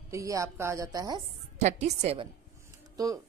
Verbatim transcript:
तो ये आपका आ जाता है थर्टी सेवन। तो